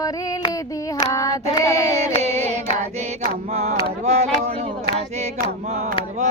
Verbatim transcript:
કરી લીધી હાથ રે રે ગાજે કમર વલોણું ગાજે કમર